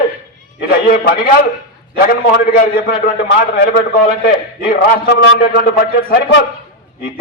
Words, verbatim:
ఇది అయ్యే పని కాదు. జగన్మోహన్ రెడ్డి గారు చెప్పినటువంటి మాట నిలబెట్టుకోవాలంటే ఈ రాష్ట్రంలో ఉండేటువంటి బడ్జెట్ సరిపోదు.